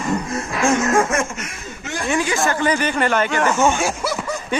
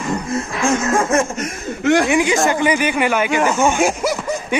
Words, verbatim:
इनकी शक्लें देखने लायक है, देखो